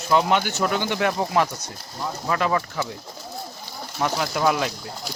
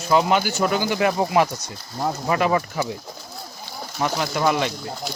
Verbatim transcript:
সব মাছই ছোট কিন্তু ব্যাপক মাছ আছে, ফাটাফাট খাবে, মাছ মারতে ভালো লাগবে।